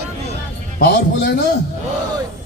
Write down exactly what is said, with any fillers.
Powerful है ना।